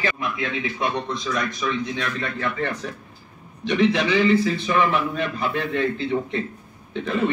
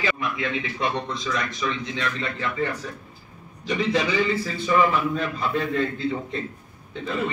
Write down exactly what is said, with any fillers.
মাতি আনি দেখুৱাব কৈছো ৰাইটছৰ ইঞ্জিনিয়াৰ বিলাক ইয়াতে আছে যদি জেনাৰেলি শিলচৰৰ মানুহে ভাবে যে ইট ইজ ওকে তেতিয়াহ'লে